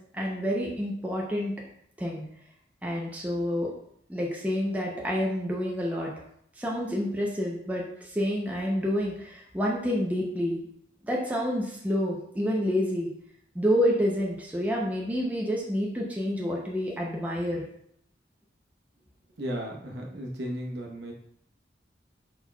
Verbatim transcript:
and very important thing. And so, like saying that I am doing a lot sounds impressive, but saying I am doing one thing deeply, that sounds slow, even lazy, though it isn't. So, yeah, maybe we just need to change what we admire. Yeah, changing the myth.